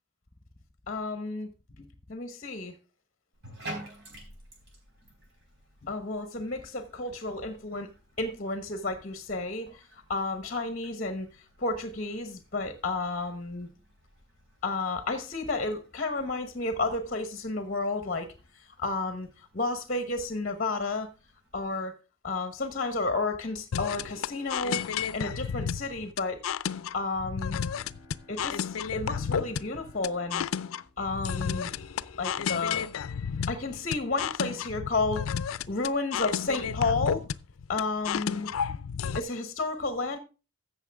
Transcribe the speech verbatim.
Um, Let me see. Uh, well, it's a mix of cultural influen- influences, like you say, um, Chinese and Portuguese. But um, uh, I see that it kind of reminds me of other places in the world, like um, Las Vegas in Nevada, or uh, sometimes or or a, cons- or a casino in a different city. But um, it just it looks really beautiful, and um, like the I can see one place here called Ruins of Saint Paul. Um, it's a historical land.